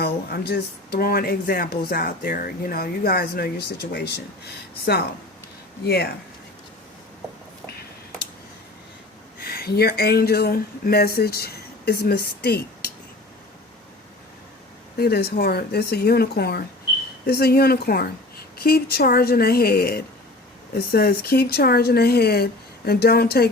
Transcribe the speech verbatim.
I'm just throwing examples out there. You know, you guys know your situation. So, yeah. Your angel message is mystique. Look at this horror. There's a unicorn. There's a unicorn. Keep charging ahead. It says keep charging ahead and don't take